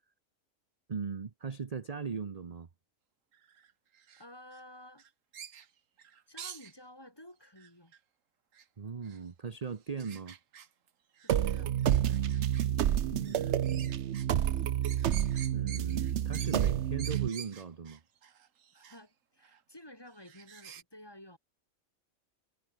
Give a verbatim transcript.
嗯，它是在家里用的吗？呃，家里家外都可以用。嗯，它需要电吗？不需要。嗯，它是每天都会用到的吗？基本上每天都都要用。